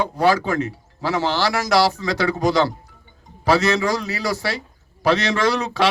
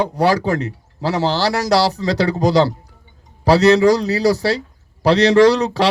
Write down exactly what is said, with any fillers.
వాడుకోండి. మనం on and of మెథడ్కు పోదాం. పదిహేను రోజులు నీళ్ళు వస్తాయి, పదిహేను రోజులు